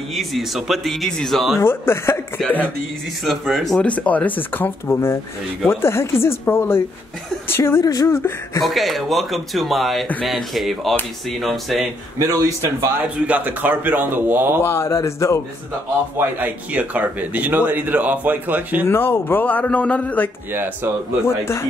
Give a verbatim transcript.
Yeezys, so put the Yeezys on. What the heck? Gotta have the Yeezy slippers. What is? Oh, this is comfortable, man. There you go. What the heck is this, bro? Like cheerleader shoes? Okay, and welcome to my man cave. Obviously, you know what I'm saying. Middle Eastern vibes. We got the carpet on the wall. Wow, that is dope. This is the off-white IKEA carpet. Did you know what? that he did an off-white collection? No, bro. I don't know none of it. Like. Yeah. So look, what IKEA.